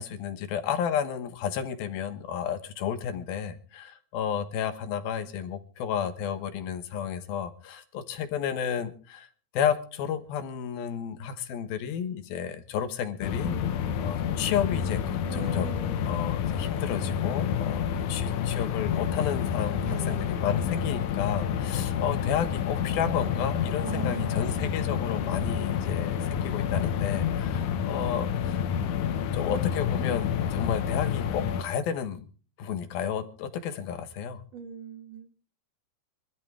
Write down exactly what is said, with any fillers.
수 있는지를 알아가는 과정이 되면 아 아주 좋을 텐데 어 대학 하나가 이제 목표가 되어 버리는 상황에서 또 최근에는 대학 졸업하는 학생들이 이제 졸업생들이 어 취업이 이제 점점 어 이제 힘들어지고 어 그 취 취업을 못하는 사람 학생들이 많이 생기니까 '어 대학이 꼭 필요한 건가?' 이런 생각이 전 세계적으로 많이 이제 생기고 있다는데 어 좀 어떻게 보면 정말 대학이 꼭 가야 되는 부분일까요? 어 어떻게 생각하세요? 음.